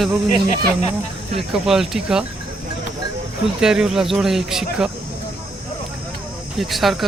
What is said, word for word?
बघून घ्या मित्रांनो, हे कपाळ टीका फुल तयारीवरला जोड आहे, एक शिक्का एक सारखा